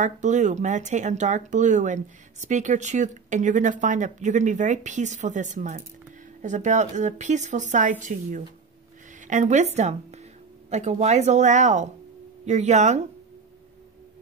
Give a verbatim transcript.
dark blue. Meditate on dark blue and speak your truth, and you're gonna find a you're gonna be very peaceful this month. There's about there's a peaceful side to you, and wisdom, like a wise old owl. You're young.